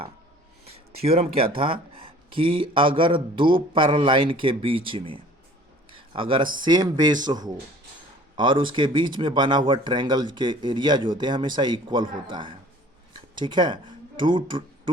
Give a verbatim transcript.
Theorem क्या था कि अगर दो पैरालाइन के बीच में अगर सेम बेस हो और उसके बीच में बना हुआ ट्रायंगल के एरिया जो होते हैं हमेशा इक्वल होता है, ठीक है। टू